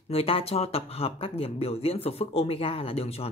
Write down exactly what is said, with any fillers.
Người ta cho tập hợp các điểm biểu diễn số phức omega là đường tròn